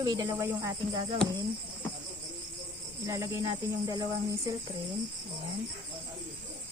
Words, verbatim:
May dalawa yung ating gagawin. Ilalagay natin yung dalawang silk ring. Ayan.